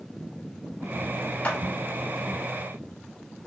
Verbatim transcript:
(no speech)